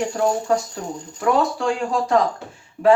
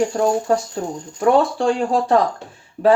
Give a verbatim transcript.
літрову каструлю. Просто його так